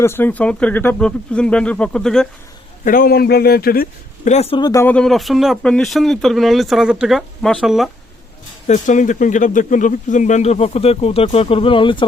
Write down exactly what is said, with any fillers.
wrestling চমৎকার getup Rafiq fusion ব্র্যান্ডের পক্ষ থেকে এটাও মান ব্র্যান্ডের টেডি বিরাজ করবে দামাদামের অপশন নেই আপনার নিঃসন্দেহে নিতে পারবেন অনলি চার হাজার টাকা মাশাআল্লাহ স্টার্নিং দেখবেন গেটআপ দেখবেন রফিক ফিউশন ব্র্যান্ডের পক্ষ থেকে কবুতর ক্রয় করবেন অনলি